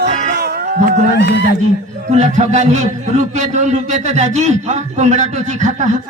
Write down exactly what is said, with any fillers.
भगवान हे दाजी तुला ठगानी रुपये दोन रुपये तर दाजी कोंबडा टोची खाता